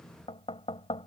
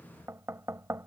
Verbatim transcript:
(no speech)